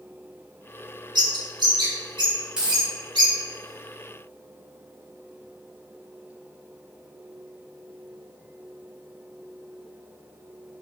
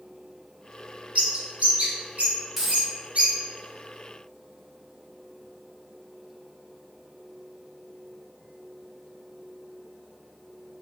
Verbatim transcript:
(no speech)